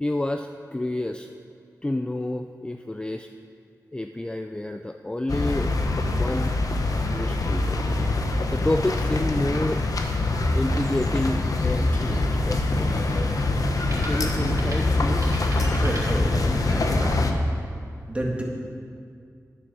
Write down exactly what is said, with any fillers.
He was curious to know if REST A P I were the only one useful. The topic seemed more intriguing than he expected. Can you insight me? That